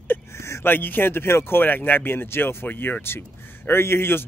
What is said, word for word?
Like, you can't depend on Kodak not being in jail for a year or two. Every year he goes